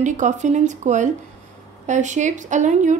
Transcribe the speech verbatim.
the confidence coil uh, shapes allowing you